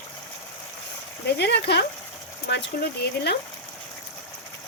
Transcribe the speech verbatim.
ভেজে রাখা মাছগুলো দিয়ে দিলাম।